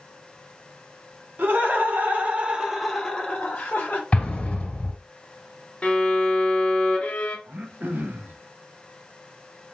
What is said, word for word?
(no speech)